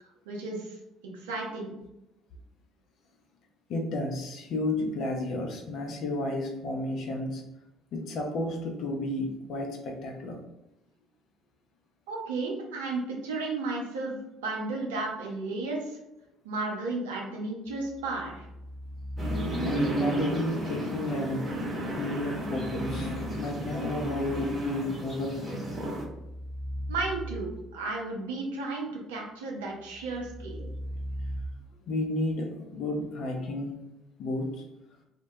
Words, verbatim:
which is exciting. It does. Huge glaciers, massive ice formations. It's supposed to be quite spectacular. Okay, I'm picturing myself bundled up in layers, marveling at the nature's power. And probably taking a million photos. My camera would be overhead. Mine too. I would be trying to capture that sheer scale. We need good hiking boots,